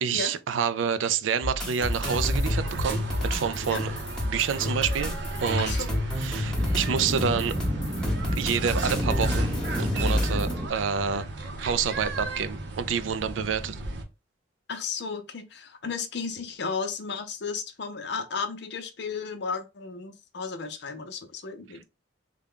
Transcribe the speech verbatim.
Ich Ja. habe das Lernmaterial nach Hause geliefert bekommen, in Form von Büchern zum Beispiel. Ach Und so. ich musste dann jede, alle paar Wochen und Monate äh, Hausarbeiten abgeben. Und die wurden dann bewertet. Ach so, okay. Und das ging sich aus, du machst das vom A- Abend Videospiel, morgens Hausarbeit schreiben oder so, so irgendwie.